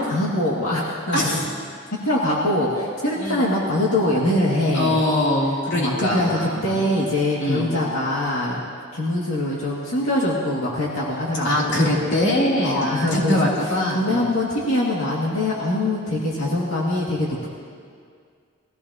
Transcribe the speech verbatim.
가고 막 잡혀가고 세로토닌을 막 마저도 연애를 해. 어, 그러니까. 그래서 그때 이제 배우자가 김문수를 좀 숨겨줬고 막 그랬다고 하더라고요. 아, 그랬대? 어, 아, 잡혀갈까봐? 전에 한번 티비에 한번 나왔는데 아유 되게 자존감이 되게 높고